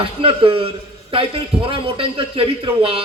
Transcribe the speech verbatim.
असलं तर काहीतरी थोरा मोठ्यांचं चरित्र वा